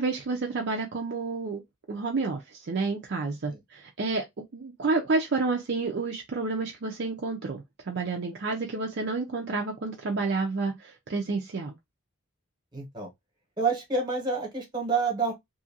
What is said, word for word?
Vez que você trabalha como home office, né, em casa, eh, o qua quais foram, assim, os problemas que você encontrou trabalhando em casa e que você não encontrava quando trabalhava presencial? Então, eu acho que é mais a a questão da da